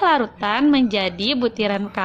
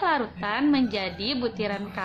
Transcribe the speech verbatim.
kelarutan menjadi butiran